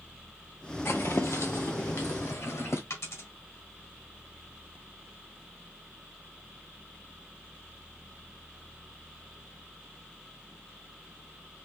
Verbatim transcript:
(no speech)